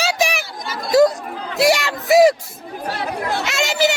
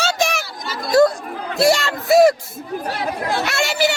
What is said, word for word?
Two, three, and six.